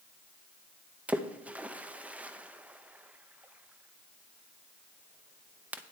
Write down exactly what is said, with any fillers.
(no speech)